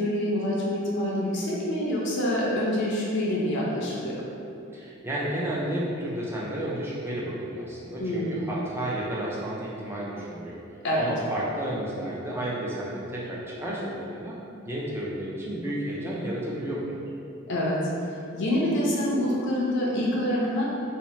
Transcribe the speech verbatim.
doğa çok ihtimali yüksek mi yoksa önce şüpheyle mi yaklaşılıyor? Yani genelde bu tür desenlere önce şüpheyle bakılıyor aslında. Çünkü Hımm. hata ya da rastlantı ihtimali düşünülüyor. Ama Evet. farklı analizlerde aynı desenler tekrar çıkarsa ortaya yeni teoriler için büyük heyecan yaratabiliyor bu durum. Evet. Yeni bir desen bulduklarında ilk olarak ne